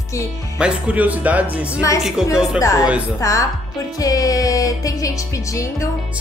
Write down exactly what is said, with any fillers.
que... Mais curiosidades em si do que qualquer outra coisa. Tá? Porque tem gente pedindo,